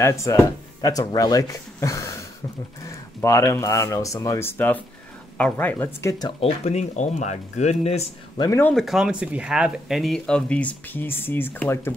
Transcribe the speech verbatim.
That's a, that's a relic. Bottom, I don't know, some other stuff. Alright, let's get to opening. Oh my goodness. Let me know in the comments if you have any of these P Cs collectibles.